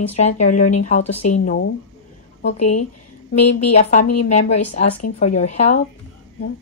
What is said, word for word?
strength, you're learning how to say no. Okay, maybe a family member is asking for your help. No?